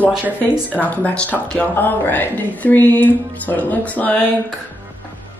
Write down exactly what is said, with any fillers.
wash our face and I'll come back to talk to y'all. All right, day three, that's what it looks like.